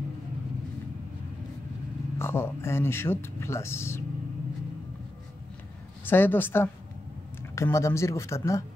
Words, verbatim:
خب این شد پلاس. صحیح دوستا، قیمت امزیر گفتد نه؟